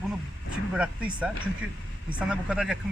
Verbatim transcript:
bunu kimi bıraktıysa, çünkü insana bu kadar yakın